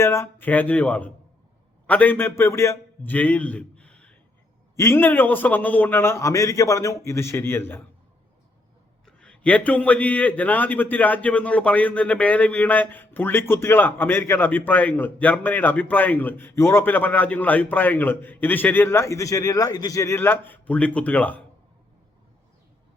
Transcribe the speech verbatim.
കേജ്രിവാൾ, അദ്ദേഹം ഇപ്പം എവിടെയാ? ജയിലിൽ. ഇങ്ങനൊരു അവസ്ഥ വന്നതുകൊണ്ടാണ് അമേരിക്ക പറഞ്ഞു ഇത് ശരിയല്ല. ഏറ്റവും വലിയ ജനാധിപത്യ രാജ്യം എന്നുള്ള പറയുന്നതിൻ്റെ മേലെ വീണ പുള്ളിക്കുത്തുകളാണ് അമേരിക്കയുടെ അഭിപ്രായങ്ങൾ, ജർമ്മനിയുടെ അഭിപ്രായങ്ങൾ, യൂറോപ്പിലെ പല രാജ്യങ്ങളുടെ അഭിപ്രായങ്ങൾ. ഇത് ശരിയല്ല, ഇത് ശരിയല്ല, ഇത് ശരിയല്ല, പുള്ളിക്കുത്തുകളാണ്.